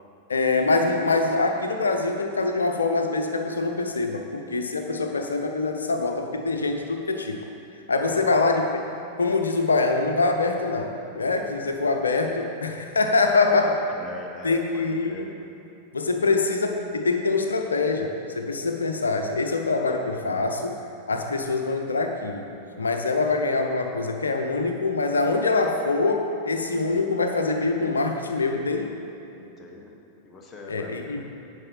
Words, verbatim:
É, mas, mas aqui no Brasil tem por causa de uma forma, às vezes, que a pessoa não perceba. Porque se a pessoa percebe, na verdade, sabota. Porque tem gente de tudo que é tipo. Aí você vai lá e, como diz o baiano, não está aberto, não. Né? Se você for aberto, tem É, pode crer. que. Você precisa e tem que ter uma estratégia. Você precisa pensar: esse é o trabalho que eu faço, as pessoas vão entrar aqui, mas ela vai ganhar alguma coisa que é único, mas aonde ela for, esse único vai fazer aquele marketing meu, entende? Entendi. E você, É, Eduardo?